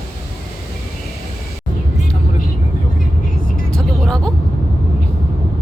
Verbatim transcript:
저기 뭐라고?